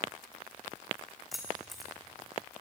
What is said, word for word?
(no speech)